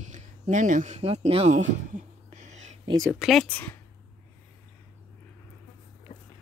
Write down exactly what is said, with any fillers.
No, no, not now. There's a plat.